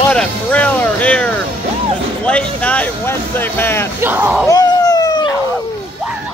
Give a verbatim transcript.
What a thriller here. This late night Wednesday match. No!